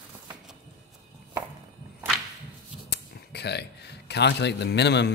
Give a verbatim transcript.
Okay, calculate the minimum